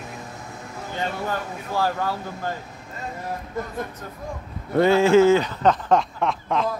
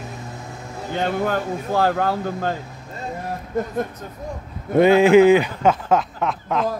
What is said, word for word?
Yeah, we won't, we'll fly around them, mate. Yeah. Hey.